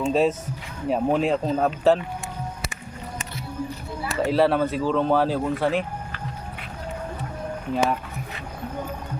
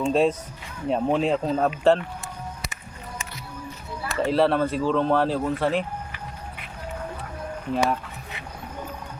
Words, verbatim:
Kung guys, nya mo ni akong naabtan. Kaila naman siguro mo ani ug unsa ni. Nya